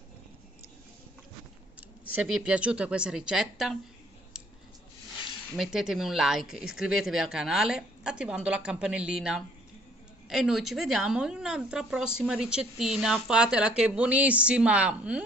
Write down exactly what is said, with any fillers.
Se vi è piaciuta questa ricetta, mettetemi un like, iscrivetevi al canale attivando la campanellina e noi ci vediamo in un'altra prossima ricettina. Fatela che è buonissima!